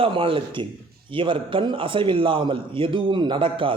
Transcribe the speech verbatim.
மாநிலத்தில் இவர் கண் அசைவில்லாமல் எதுவும் நடக்காது.